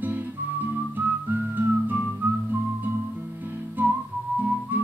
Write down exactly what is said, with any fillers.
(no speech)